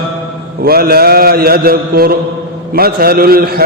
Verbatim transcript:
ولا يذكر مثل الحياة